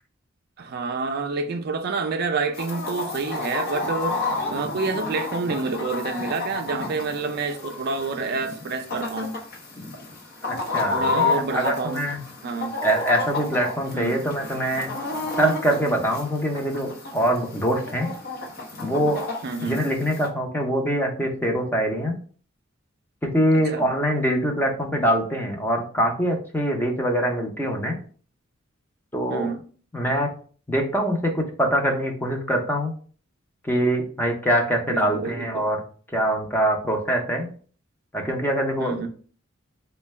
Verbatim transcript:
हाँ लेकिन थोड़ा सा ना मेरा राइटिंग तो सही है, बट कोई ऐसा प्लेटफॉर्म नहीं मेरे को अभी तक मिला क्या जहाँ पे मतलब मैं इसको थोड़ा और एक्सप्रेस कर पाऊँ, अच्छा थोड़ा और बढ़ा अगर पाऊँ। हाँ। तुम्हें ऐ- ऐसा कोई प्लेटफॉर्म चाहिए तो मैं तुम्हें सर्च करके बताऊं, क्योंकि मेरे जो और दोस्त हैं वो हम्म हम्म। जिन्हें लिखने का शौक है वो भी ऐसे शेरो शायरियाँ किसी अच्छा। ऑनलाइन डिजिटल प्लेटफॉर्म पे डालते हैं और काफ़ी अच्छी रीच वगैरह मिलती है उन्हें। तो हम्म। मैं देखता हूँ उनसे कुछ पता करने की कोशिश करता हूँ कि भाई क्या कैसे बिल्कुल डालते भाई हैं बिल्कुल। और क्या उनका प्रोसेस है। क्योंकि अगर देखो हम्म हम्म।